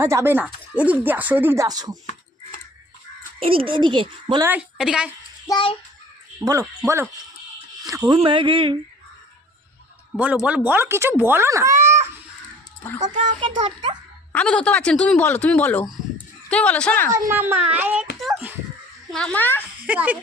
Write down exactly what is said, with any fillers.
যাবে না, এদিক দিয়ে আসো, এদিক দিয়ে আসো, এদিক দিয়ে, এদিকে বলো, এদিকে আয়, বলো বলো, ও ম্যাগি বলো বলো বলো, কিছু বলো না, আমি ধরতে পারছি না, তুমি বলো, তুমি বলো, তুমি বলো শোনা মামা।